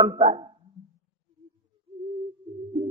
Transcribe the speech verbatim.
बनता है।